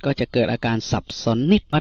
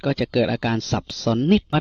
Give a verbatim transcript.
ก็จะเกิดอาการสับสนนิด